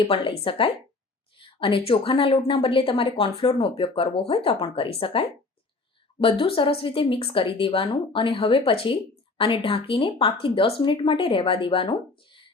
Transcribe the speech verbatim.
એ પણ લઈ શકાય. અને ચોખાના લોટના બદલે તમારે કોર્નફ્લોરનો ઉપયોગ કરવો હોય તો પણ કરી શકાય. બધું સરસ રીતે મિક્સ કરી દેવાનું અને હવે પછી આને ઢાંકીને પાંચથી દસ મિનિટ માટે રહેવા દેવાનું.